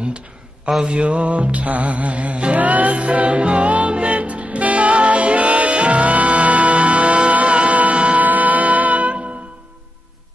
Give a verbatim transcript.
of your time. Just a moment of your time.